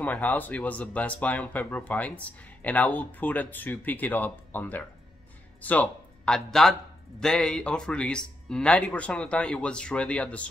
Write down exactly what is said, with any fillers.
my house, it was the Best Buy on Pembroke Pines, and I will put it to pick it up on there. So at that day of release, ninety percent of the time it was ready at the